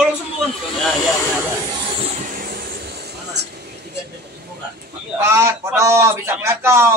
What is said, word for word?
Tolong sembuhkan. Ya, ya, ya. Mana? Tiga sembuhkan. Empat, bodoh bisa melihat kau.